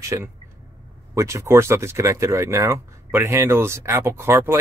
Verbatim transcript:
which of course nothing's connected right now, but it handles Apple CarPlay